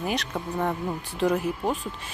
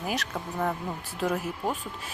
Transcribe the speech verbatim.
Книжка, бо вона, ну, це дорогий посуд.